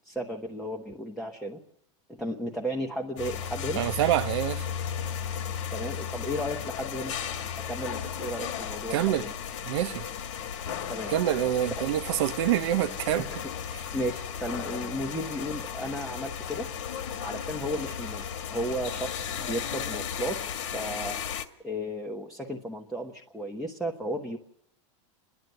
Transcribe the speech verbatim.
السبب اللي هو بيقول ده عشانه. انت متابعني لحد دلوقتي لحد هنا؟ انا سامعك ايه. تمام. طب ايه رايك لحد هنا؟ اكمل ايه رايك في الموضوع؟ كمل ماشي تمام. كمل انت فصلتني ليه؟ ما تكمل. ماشي. فالمدير بيقول انا عملت كده علشان هو مش المهم، هو شخص بيركب مواصلات ف ساكن في منطقه مش كويسه، فهو بي